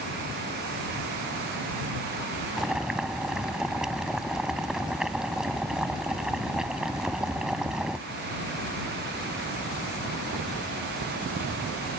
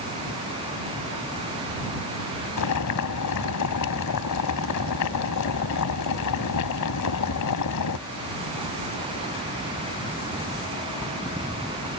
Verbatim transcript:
(no speech)